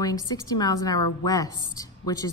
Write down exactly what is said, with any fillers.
going sixty miles an hour west, which is